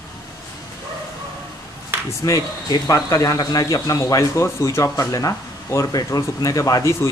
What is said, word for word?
इसमें एक बात का ध्यान रखना है कि अपना मोबाइल को स्विच ऑफ कर लेना और पेट्रोल सूखने के बाद ही स्विच